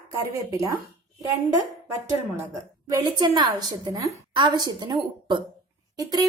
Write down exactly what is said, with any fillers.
കറിവേപ്പില, രണ്ട് വറ്റൽമുളക്, വെളിച്ചെണ്ണ ആവശ്യത്തിന്, ആവശ്യത്തിന് ഉപ്പ്. ഇത്രയും